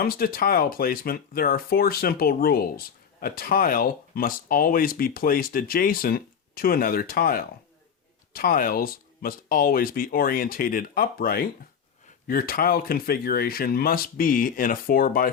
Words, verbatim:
When it comes to tile placement, there are four simple rules. A tile must always be placed adjacent to another tile. Tiles must always be orientated upright. Your tile configuration must be in a four by